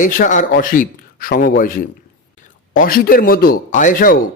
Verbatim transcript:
আয়েশা আর অসিত সমবয়সী। অসিতের মতো আয়েশাও